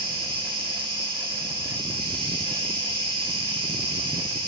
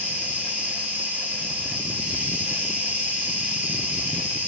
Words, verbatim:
(no speech)